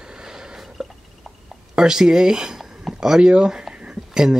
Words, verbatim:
R C A audio, and